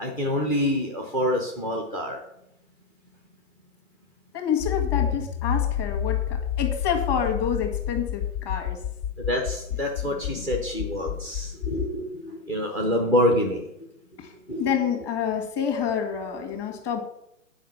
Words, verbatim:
I can only afford a small car. Then instead of that, just ask her what car, except for those expensive cars. That's that's what she said she wants. You know, a Lamborghini. Then uh, say her, uh, you know, stop